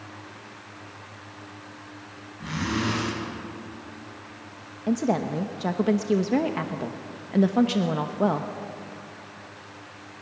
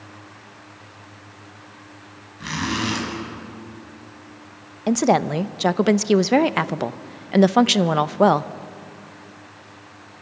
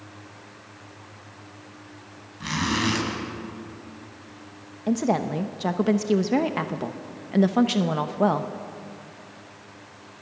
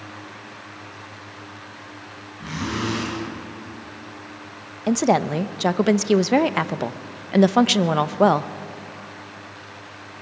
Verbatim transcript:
Incidentally, Jakubinski was very affable, and the function went off well.